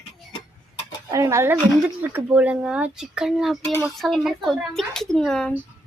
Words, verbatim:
நல்லா வெந்துட்டு இருக்கு போலங்க. சிக்கன்லாம் அப்படியே மசாலா மாதிரி கொதிக்குதுங்க.